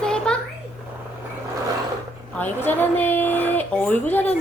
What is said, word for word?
해봐. 아이고 잘하네. 어이구 잘하네.